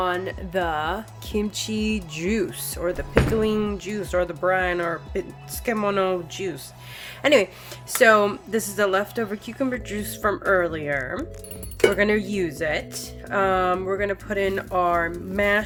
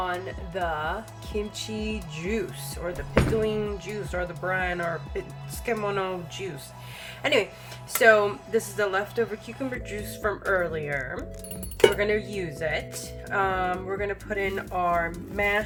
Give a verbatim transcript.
on the kimchi juice, or the pickling juice, or the brine, or tsukemono juice. Anyway, so this is the leftover cucumber juice from earlier. We're gonna use it. Um, we're gonna put in our mashed